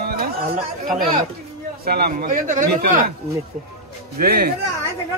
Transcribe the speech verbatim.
Kalau kalau salam. Mito na. Mito. Je.